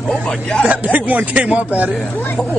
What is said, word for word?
Oh my God! That big one came up at it. Oh.